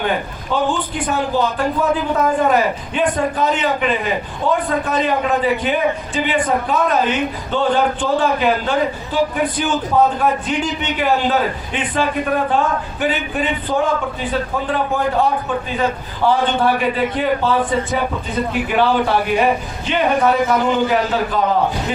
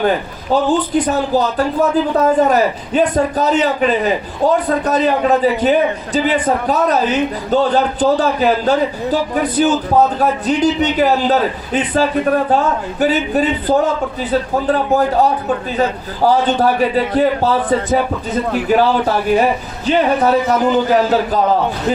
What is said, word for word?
और उस किसान को आतंकवादी बताया जा रहा है। ये सरकारी आंकड़े हैं। और सरकारी आंकड़ा देखिए, जब ये सरकार आई दो हज़ार चौदह के अंदर तो कृषि उत्पाद का जीडीपी के अंदर हिस्सा कितना था? करीब करीब सोलह प्रतिशत, पंद्रह पॉइंट आठ प्रतिशत। आज उठा के देखिए पाँच से छह प्रतिशत की गिरावट आ गई है। ये है सारे कानूनों के अंदर काढ़ा।